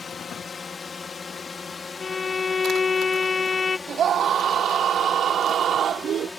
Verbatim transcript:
(no speech)